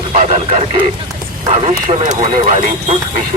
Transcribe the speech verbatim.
उत्पादन करके भविष्य में होने वाली उस विशेष